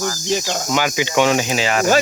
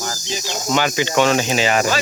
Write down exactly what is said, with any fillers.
मारपीट कोनो नहीं यार।